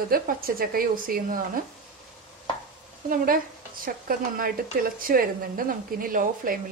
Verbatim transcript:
ഇത് പച്ചച്ചക്ക യൂസ് ചെയ്യുന്നതാണ്. നമ്മുടെ ചക്ക നന്നായിട്ട് തിളച്ച് വരുന്നുണ്ട്. നമുക്കിനി ലോ ഫ്ലെയിമിൽ